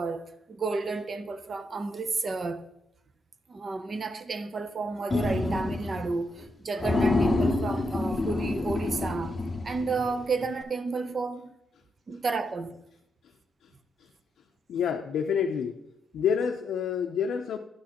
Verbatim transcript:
Golden Temple from Amritsar, uh, Meenakshi Temple from Madurai, Tamil Nadu, Jagannath Temple from uh, Puri, Odisha, and uh, Kedarnath Temple for Uttarakhand. Yeah, definitely. There are uh, there are some